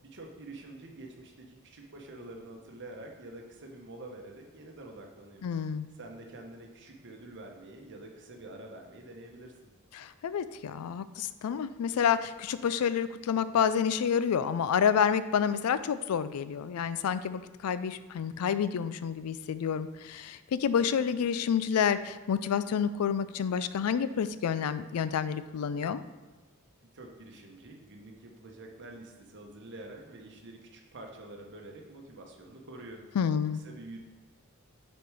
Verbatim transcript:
birçok girişimci geçmişteki küçük başarılarını hatırlayarak ya da kısa bir mola vererek yeniden odaklanıyor. Hmm. Sen de kendine küçük bir ödül vermeyi ya da kısa bir ara vermeyi deneyebilirsin. Evet ya, haklısın, tamam. Mesela küçük başarıları kutlamak bazen işe yarıyor ama ara vermek bana mesela çok zor geliyor. Yani sanki vakit kaybı, hani kaybediyormuşum gibi hissediyorum. Peki başarılı girişimciler motivasyonunu korumak için başka hangi pratik yöntem, yöntemleri kullanıyor? Birçok girişimci günlük yapılacaklar listesi hazırlayarak ve işleri küçük parçalara bölerek motivasyonunu koruyor. Hmm. Kısa bir